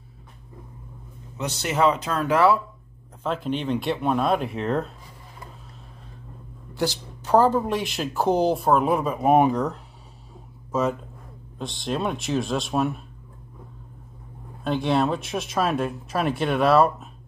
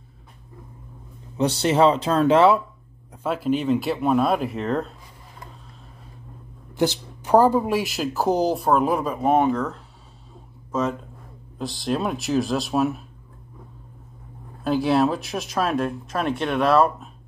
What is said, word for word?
Let's see how it turned out. If I can even get one out of here. This probably should cool for a little bit longer, but let's see. I'm going to choose this one. And again, we're just trying to trying to get it out.